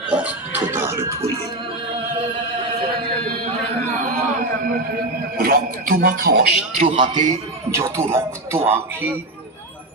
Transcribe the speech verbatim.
রক্তদার ভুলে রক্তমাখা অস্ত্র হাতে যত রক্ত আঁখি